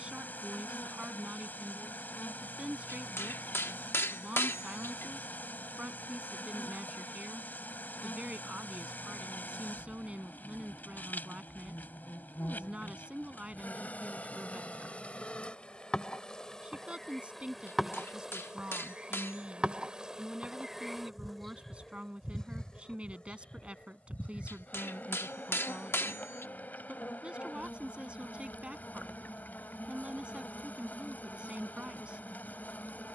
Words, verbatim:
sharp voice, hard knotty fingers, uh, thin straight lips, long silences, front piece that didn't match your hair, a very obvious parting that seemed sewn in with linen thread on black knit. There was not a single item that appealed to Rebecca. She felt instinctively that this was wrong and mean, and whenever the feeling of remorse was strong within her, she made a desperate effort to please her grim and difficult relative. But Mister Watson says he'll take back part of it, and let us have fruit and food for the same price.